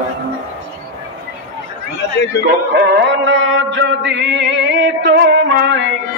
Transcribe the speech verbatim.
কখনো যদি তোমায়